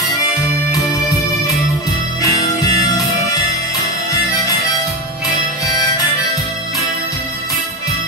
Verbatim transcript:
(no speech)